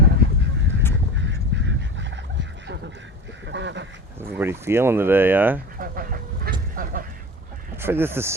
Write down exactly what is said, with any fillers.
Everybody feeling today, huh? For this is